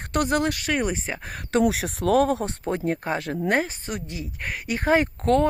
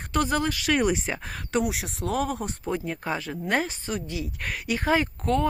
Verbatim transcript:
хто залишилися, тому що слово Господнє каже: не судіть. І хай кожен